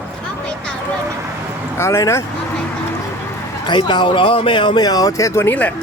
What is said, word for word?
เอาไข่เต่าด้วยนะอะไรนะไข่เต่าเหรอไม่เอาไม่เอาแช่ตัวนี้แหละ